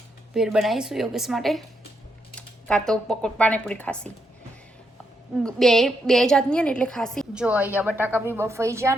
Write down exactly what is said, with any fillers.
ભેળ બનાવીશું યોગેશ માટે, કાં તો પકોડ પાણીપુરી ખાસી, બે બે જાતની ને એટલે ખાસી. જો અહીંયા બટાકા બી બફાઈ ગયા